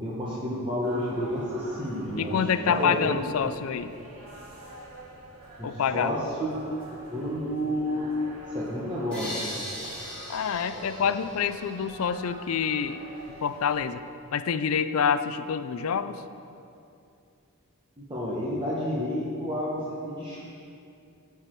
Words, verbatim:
tenho conseguido um valor bem acessível. E quanto é que tá pagando sócio aí? Ou pagava? Sócio por setenta dólares. Ah, é, é quase o preço do sócio aqui em Fortaleza. Mas tem direito a assistir todos os jogos? Então, ele dá direito a você ter